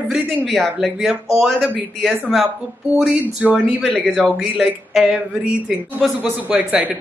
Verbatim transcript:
Everything we have, like we have all the B T S. So मैं आपको पूरी journey पे लेके जाऊंगी, like everything. Super super super excited.